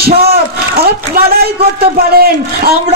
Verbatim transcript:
সব আপনারাই করতে পারেন। আমরা